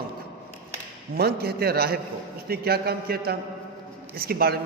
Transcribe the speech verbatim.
Monk कहते हैं राहिब को। उसने क्या काम किया था इसके बारे में